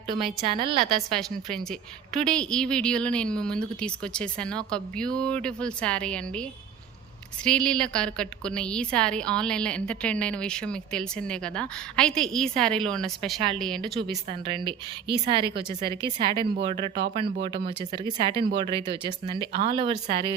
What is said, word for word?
To my channel Latha's fashion friends. Today ఈ వీడియోలో నేను మీ ముందుకు తీసుకొచ్చేసాను ఒక బ్యూటిఫుల్ శారీ అండి. శ్రీలీల గారు కట్టుకున్న ఈ శారీ ఆన్లైన్లో ఎంత ట్రెండ్ అయిన విషయం మీకు తెలిసిందే కదా. అయితే ఈ శారీలో ఉన్న స్పెషాలిటీ ఏంటో చూపిస్తాను రండి. ఈ శారీకి వచ్చేసరికి satin border, top and bottom వచ్చేసరికి సాటిన్ బోర్డర్ అయితే వచ్చేస్తుందండి. All over sari